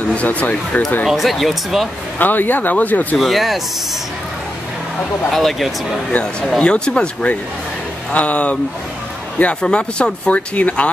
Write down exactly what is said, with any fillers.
That's like her thing. Oh, is that Yotsuba? Oh yeah, that was Yotsuba. Yes. I like Yotsuba. Yes. Yotsuba's great. Um, yeah, from episode fourteen on.